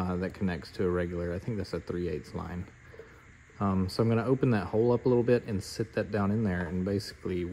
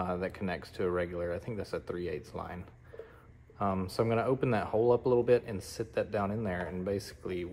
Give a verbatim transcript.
uh, that connects to a regular, I think that's a three eighths line. Um, so I'm going to open that hole up a little bit and sit that down in there and basically